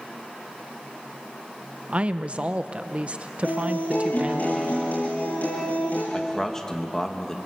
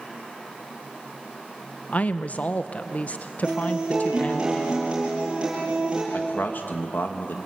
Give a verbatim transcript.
I am resolved, at least, to find the two candles. I crouched in the bottom of the